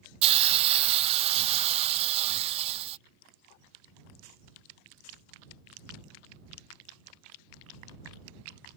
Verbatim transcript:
(no speech)